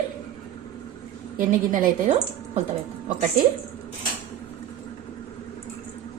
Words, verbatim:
ఎన్ని గిన్నెలు అవుతాయో కొలత వేద్దాం. ఒకటి,